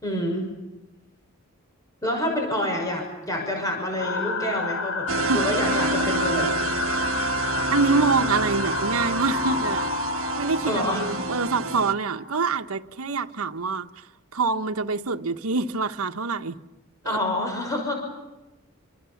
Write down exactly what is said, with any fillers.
อืม แล้วถ้าเป็นออยอะ อยาก อยากจะถามอะไรลูกแก้วไหม? ว่าแบบ หรือว่าอยาก อยากจะเป็นตัวไหน? อันนี้มองอะไรแบบง่าย มากเลยอะ ไม่ได้คิดเหรอ? อะไร เออ ซับซ้อนเลยอะ ก็อาจจะแค่อยากถามว่า ทองมันจะไปสุดอยู่ที่ ราคาเท่าไร? อ๋อ